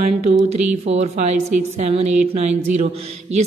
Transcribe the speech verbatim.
One two three four five six seven eight nine zero. ये